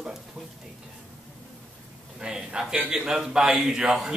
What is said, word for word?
About point eight. Man, I can't get nothing by you, John.